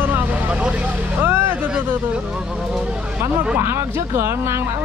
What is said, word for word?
Ơi, từ từ từ từ. Bắn một quả trước cửa nàng đã